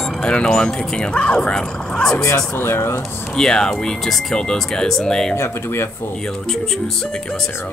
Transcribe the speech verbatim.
I don't know why I'm picking up crap. Do we have full arrows? Yeah, we just killed those guys and they... Yeah, but do we have full... Yellow choo-choos, so they give us arrows.